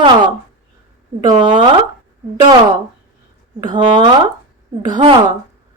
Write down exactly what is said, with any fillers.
ড ড ঢ ঢ